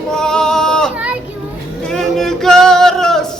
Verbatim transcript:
Negara